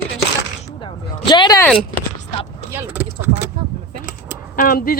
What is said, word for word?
Jaden! Stop yelling. Get your car. Um, D J